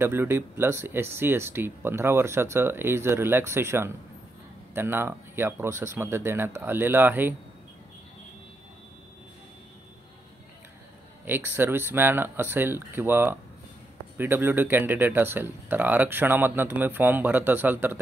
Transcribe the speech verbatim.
W D plus S C S T पंधरा वर्षाचं age relaxation त्यांना या प्रोसेसमध्ये देण्यात आलेलं आहे. एक सर्व्हिसमॅन असेल किंवा पी डब्ल्यू डी कॅन्डिडेट असेल तर आरक्षणामधनं तुम्ही फॉर्म भरत असाल तर